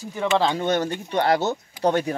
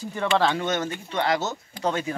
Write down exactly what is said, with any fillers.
तिमीतिर बाट हान्नु भयो भनेदेखि त्यो आगो तपाईतिर